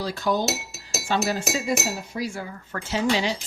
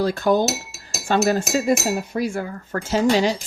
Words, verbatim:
really cold. So I'm going to sit this in the freezer for ten minutes.